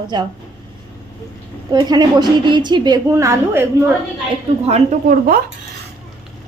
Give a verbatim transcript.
যাও। তো এখানে বসিয়ে দিয়েছি বেগুন আলু, এগুলো একটু ঘন্ট করব।